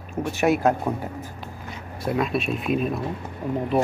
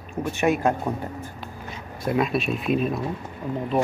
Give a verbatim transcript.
وبتشيك على الكونتاكت زي ما احنا شايفين هنا اهو. الموضوع